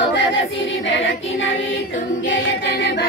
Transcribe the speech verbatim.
ಸಿರಿ ಬೆಳಕಿನಲ್ಲಿ ತುಂಗೆಯ